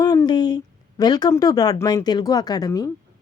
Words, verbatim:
అండి, welcome to broad mind Telugu academy.